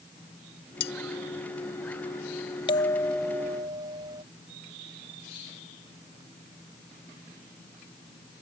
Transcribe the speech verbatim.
(no speech)